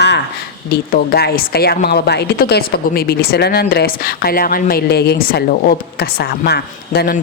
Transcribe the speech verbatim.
A dito guys. Kaya ang mga babae dito guys, pag bumibili sila ng dress, kailangan may leggings sa loob kasama. Ganon